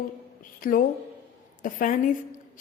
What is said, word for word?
slow. The fan is